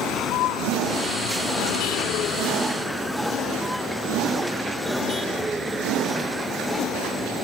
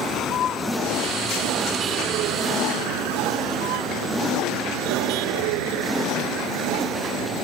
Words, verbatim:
(no speech)